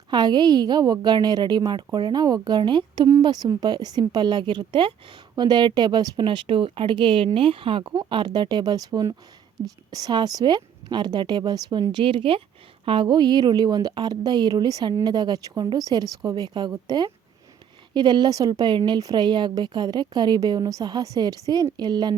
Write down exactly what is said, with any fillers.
ಹಾಗೆ ಈಗ ಒಗ್ಗರಣೆ ರೆಡಿ ಮಾಡ್ಕೊಳ್ಳೋಣ. ಒಗ್ಗರಣೆ ತುಂಬ ಸಿಂಪ ಸಿಂಪಲ್ಲಾಗಿರುತ್ತೆ. ಒಂದೆರಡು ಟೇಬಲ್ ಸ್ಪೂನಷ್ಟು ಅಡುಗೆ ಎಣ್ಣೆ ಹಾಗೂ ಅರ್ಧ ಟೇಬಲ್ ಸ್ಪೂನ್ ಸಾಸಿವೆ, ಅರ್ಧ ಟೇಬಲ್ ಸ್ಪೂನ್ ಜೀರಿಗೆ ಹಾಗೂ ಈರುಳ್ಳಿ, ಒಂದು ಅರ್ಧ ಈರುಳ್ಳಿ ಸಣ್ಣದಾಗಿ ಹಚ್ಕೊಂಡು ಸೇರಿಸ್ಕೋಬೇಕಾಗುತ್ತೆ. ಇದೆಲ್ಲ ಸ್ವಲ್ಪ ಎಣ್ಣೆಲಿ ಫ್ರೈ ಆಗಬೇಕಾದ್ರೆ ಕರಿಬೇವನ್ನು ಸಹ ಸೇರಿಸಿ ಎಲ್ಲ